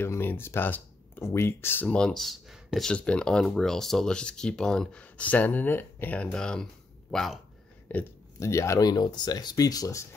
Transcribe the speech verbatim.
given me these past weeks, months. It's just been unreal. So let's just keep on sending it. And um, wow, it yeah, I don't even know what to say. Speechless.